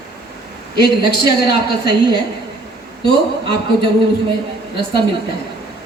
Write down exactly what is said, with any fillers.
एक लक्ष्य अगर आपका सही है तो आपको जरूर उसमें रास्ता मिलता है।